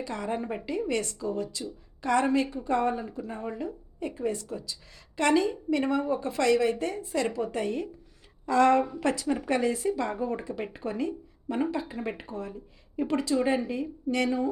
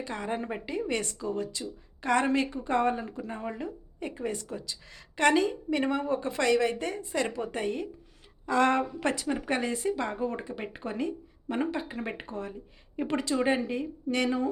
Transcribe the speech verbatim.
కారాన్ని బట్టి వేసుకోవచ్చు. కారం ఎక్కువ కావాలనుకున్న వాళ్ళు ఎక్కువ వేసుకోవచ్చు, కానీ మినిమం ఒక ఫైవ్ అయితే సరిపోతాయి. పచ్చిమిరపకాయలు వేసి బాగా ఉడకబెట్టుకొని మనం పక్కన పెట్టుకోవాలి. ఇప్పుడు చూడండి, నేను